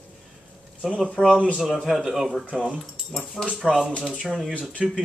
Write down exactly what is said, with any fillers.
Some of the problems that I've had to overcome. My first problem is I was trying to use a two-piece